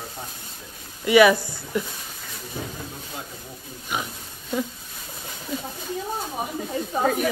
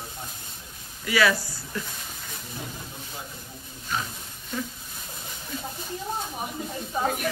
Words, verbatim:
Yes. It looks like a walking